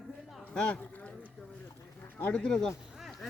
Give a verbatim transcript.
হ্যাঁ আটে দিনে যা